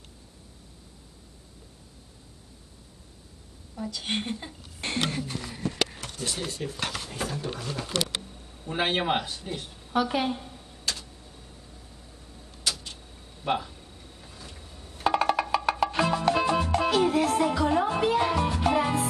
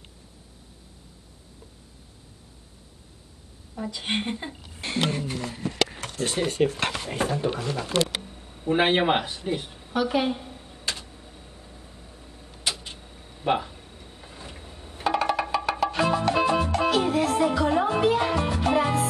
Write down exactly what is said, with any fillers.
Oye. No. Ese, ese, ahí están tocando la puerta. Un año más, listo. Ok. Va. Y desde Colombia, Brasil.